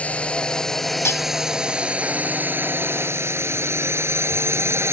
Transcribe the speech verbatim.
(no speech)